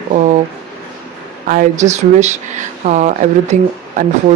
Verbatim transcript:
uh, I just wish uh, everything unfolds